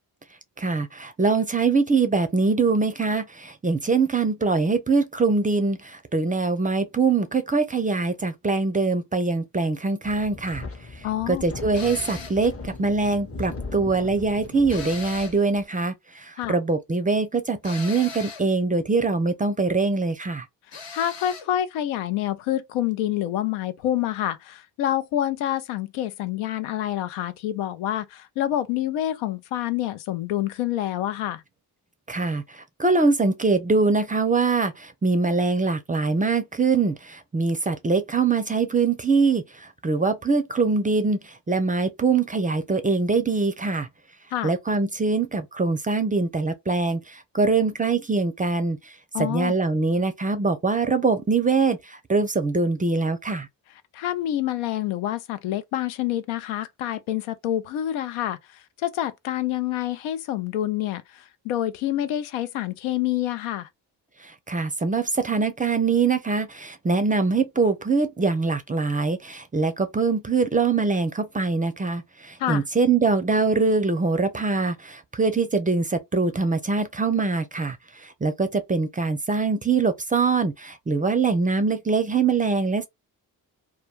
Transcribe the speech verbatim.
ค่ะลองใช้วิธีแบบนี้ดูไหมคะอย่างเช่นการปล่อยให้พืชคลุมดินหรือแนวไม้พุ่มค่อยๆขยายจากแปลงเดิมไปยังแปลงข้างๆค่ะอ๋อก็จะช่วยให้สัตว์เล็กกับแมลงปรับตัวและย้ายที่อยู่ได้ง่ายด้วยนะคะค่ะระบบนิเวศก็จะต่อเนื่องกันเองโดยที่เราไม่ต้องไปเร่งเลยค่ะ ถ้าค่อยๆขยายแนวพืชคลุมดินหรือว่าไม้พุ่มอะค่ะเราควรจะสังเกตสัญญาณอะไรเหรอคะที่บอกว่าระบบนิเวศของฟาร์มเนี่ยสมดุลขึ้นแล้วอะค่ะค่ะก็ลองสังเกตดูนะคะว่ามีแมลงหลากหลายมากขึ้นมีสัตว์เล็กเข้ามาใช้พื้นที่หรือว่าพืชคลุมดินและไม้พุ่มขยายตัวเองได้ดีค่ะค่ะและความชื้นกับโครงสร้างดินแต่ละแปลงก็เริ่มใกล้เคียงกันอ๋อ สัญญาณเหล่านี้นะคะบอกว่าระบบนิเวศเริ่มสมดุลดีแล้วค่ะ ถ้ามีแมลงหรือว่าสัตว์เล็กบางชนิดนะคะกลายเป็นศัตรูพืชอะค่ะจะจัดการยังไงให้สมดุลเนี่ยโดยที่ไม่ได้ใช้สารเคมีอะค่ะค่ะสำหรับสถานการณ์นี้นะคะแนะนำให้ปลูกพืชอย่างหลากหลายและก็เพิ่มพืชล่อแมลงเข้าไปนะคะอค่ะย่างเช่นดอกดาวเรืองหรือโหระพาเพื่อที่จะดึงศัตรูธรรมชาติเข้ามาค่ะแล้วก็จะเป็นการสร้างที่หลบซ่อนหรือว่าแหล่งน้ำเล็กๆให้แมลงและ